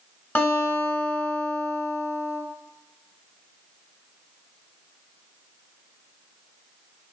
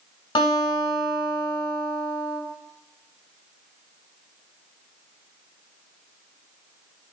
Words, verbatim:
(no speech)